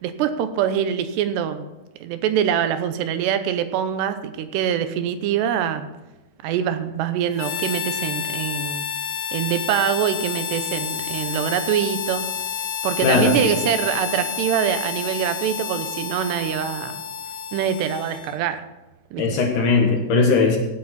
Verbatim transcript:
Después vos podés ir eligiendo, depende de la, la funcionalidad que le pongas y que quede definitiva, ahí vas, vas viendo qué metes en, en, en de pago y qué metes en, en lo gratuito, porque claro, también sí. tiene que ser atractiva de, a nivel gratuito, porque si no nadie va, nadie te la va a descargar. Exactamente, por eso es